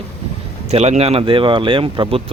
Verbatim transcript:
తెలంగాణ దేవాలయం ప్రభుత్వ